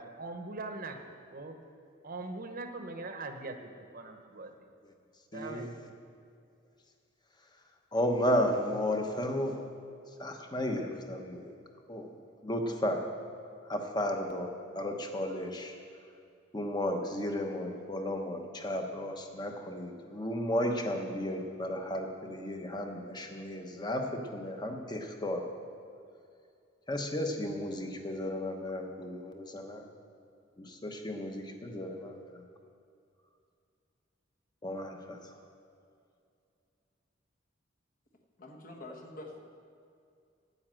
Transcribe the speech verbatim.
آمبول هم نکن. خب آمبول نکن مگه نه اذیتت میکنم تو بازی. آه من معارفه رو سخت نگرفتم. لطفا فردا برای چالش رو مایک، زیر مایک، بالا مایک، چپ راست نکنید. رو مایک هم بیایید برای هر پلیری هم نشونه ضعفتونه هم اخطار. کسی هست یه موزیک بذاره من برم گروه بزنم؟ دوستاش یه موزیک بذاره من برم با معرفت. من میتونم براشون بخونم.